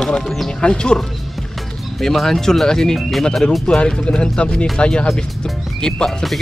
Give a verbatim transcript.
Kat sini hancur. Memang hancur lah kat sini. Memang tak ada rupa hari tu kena hentam sini. Saya habis tu kepak sampai